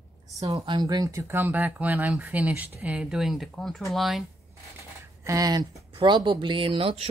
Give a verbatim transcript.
So I'm going to come back when I'm finished uh, doing the contour line, and probably, I'm not sure